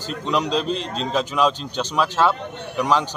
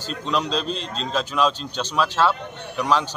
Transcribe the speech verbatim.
श्री पूनम देवी, जिनका चुनाव चिन्ह चश्मा छाप, क्रमांक